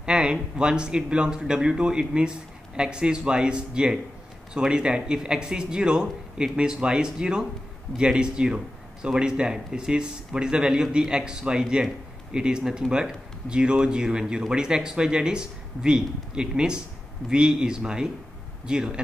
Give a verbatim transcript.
and once it belongs to W two, it means X is, Y is, Z. So what is that? If X is zero, it means Y is zero, Z is zero. So what is that? This is, what is the value of the X, Y, Z? It is nothing but zero, zero and zero. What is the X, Y, Z is? V. It means V is my zero. And